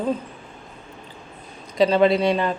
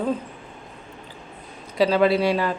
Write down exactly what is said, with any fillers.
కనబడినాయి నాకు.